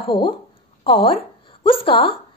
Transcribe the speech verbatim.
हो और उसका